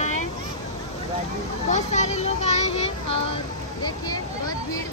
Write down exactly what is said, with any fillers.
बहुत सारे लोग आए हैं और देखिए बहुत भीड़